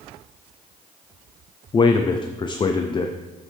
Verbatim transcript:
Wait a bit, persuaded Dick.